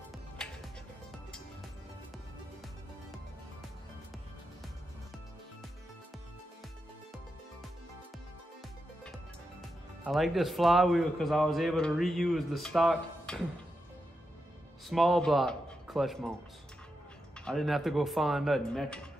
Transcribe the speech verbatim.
I like this flywheel because I was able to reuse the stock small block clutch mounts. I didn't have to go find nothing metric.